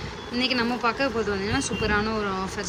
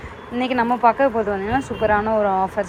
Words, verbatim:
இன்றைக்கி நம்ம பார்க்க போது வந்தீங்கன்னா சூப்பரான ஒரு ஆஃபர்